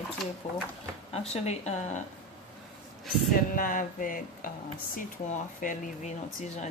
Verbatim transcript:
Ito po. Actually, uh, celle-là avec uh, citron, fait lever notre petit